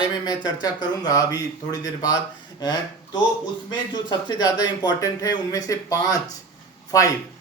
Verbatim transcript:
में मैं चर्चा करूंगा अभी थोड़ी देर बाद। तो उसमें जो सबसे ज़्यादा इम्पोर्टेंट है उनमें से पाँच फाइव